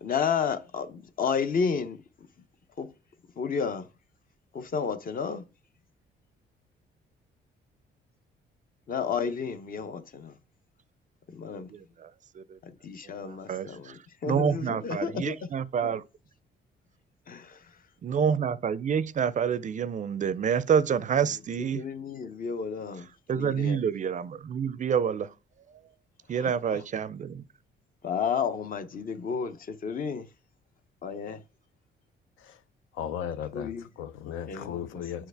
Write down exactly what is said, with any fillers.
نه آیلین پوریا گفتم آتنا نه آیلین میگم آتنا منم دیشب مستم نه نفر یک نفر نه نفر یک نفر دیگه مونده. مهرداد جان هستی؟ نیل بیا بالا. بذار نیل رو بیارم. نیل بیا بالا. یه نفر کم داریم. با آقا مجید گل چطوری؟ آیه آقا ارادت قربونت خوبیت